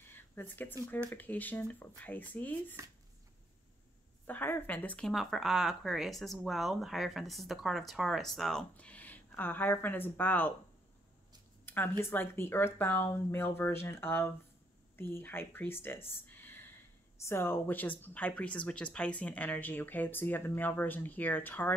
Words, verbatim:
Let's get some clarification for Pisces. The Hierophant. This came out for uh, Aquarius as well. The Hierophant. This is the card of Taurus, though. Uh, Hierophant is about, um, he's like the earthbound male version of the High Priestess. So, which is High Priestess, which is Piscean energy, okay? So you have the male version here. Taurus